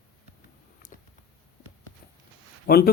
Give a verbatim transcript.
Want to